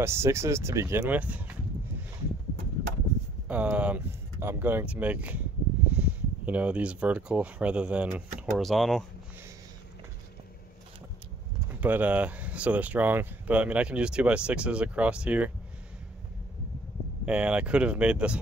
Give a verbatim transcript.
sixes to begin with. Um, I'm going to make, you know, these vertical rather than horizontal. But, uh, so they're strong. But, I mean, I can use two by sixes across here. And I could have made this